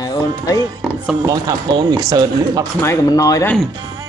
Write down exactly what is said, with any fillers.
ôn ấy xong bón thập bốn nghịch sờn bắt máy của mình nói đấy